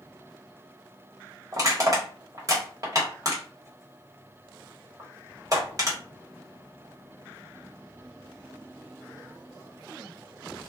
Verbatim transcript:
(no speech)